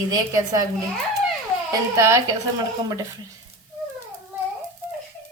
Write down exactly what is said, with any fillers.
ಇದೇ ಕೆಲಸ ಆಗ್ಬಿಡಿ ಎಂತ ಕೆಲಸ ಮಾಡ್ಕೊಂಬಿಟ್ಟೆ ಫ್ರೆಂಡ್ಸ್.